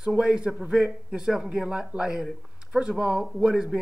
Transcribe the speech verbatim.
Some ways to prevent yourself from getting light, lightheaded. First of all, what is being